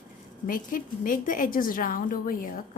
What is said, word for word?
Make it make the edges round over here.